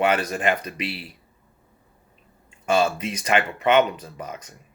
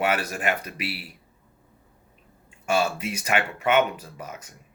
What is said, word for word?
Why does it have to be uh, these type of problems in boxing?